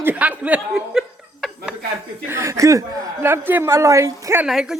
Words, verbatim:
อย่างหนึ่งคือน้ำจิ้มอร่อยแค่ไหนก็